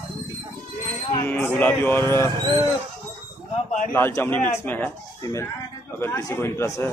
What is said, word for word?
गुलाबी और लाल चमड़ी मिक्स में है फीमेल, अगर किसी को इंटरेस्ट है